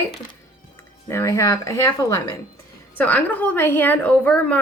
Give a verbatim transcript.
Now I have a half a lemon. So I'm going to hold my hand over my